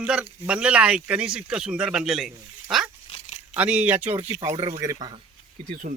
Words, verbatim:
सुंदर बनलेला आहे, कणीस इतकं सुंदर बनलेलं आहे हा. आणि याच्यावरची पावडर वगैरे पहा किती सुंदर.